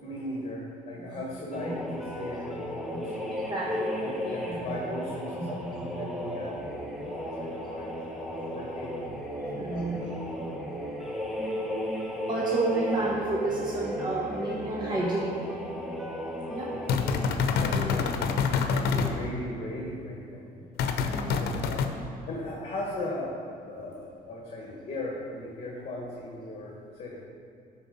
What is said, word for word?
Me neither. Like, uh, so nine kids there in total. So yeah, divide those six is one hundred eleven per kid. Also, my family focuses on uh, main on hygiene. Yeah. That's really great, right? And uh, how's the uh, outside air, the air quality in your city?